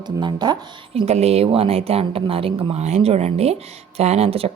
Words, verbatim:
అవుతుందంట. ఇంకా లేవు అని అయితే అంటున్నారు. ఇంకా మా ఆయన చూడండి ఫ్యాన్ ఎంత చక్కగా